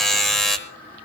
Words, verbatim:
(no speech)